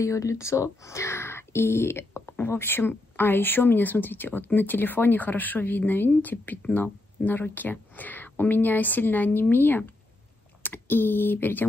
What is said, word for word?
ее лицо. И, в общем, а еще у меня, смотрите, вот на телефоне хорошо видно, видите, пятно на руке. У меня сильная анемия, и перед тем,